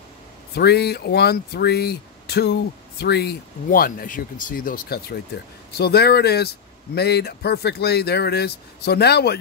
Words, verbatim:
three, one, three, two, three, one. As you can see those cuts right there. So there it is, made perfectly. There it is. So now what